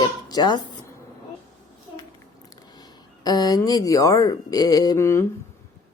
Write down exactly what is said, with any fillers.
yapacağız. Ee, ne diyor? Ee,